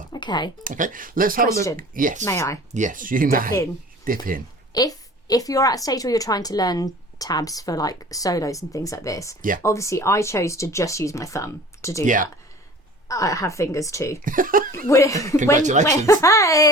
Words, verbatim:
Okay. Okay. Let's have Question. a look. Yes. May I? Yes, you Dip may. Dip in. Dip in. If if you're at a stage where you're trying to learn tabs for like solos and things like this, yeah. Obviously, I chose to just use my thumb to do yeah. that. I have fingers too. Congratulations. When, when, hey!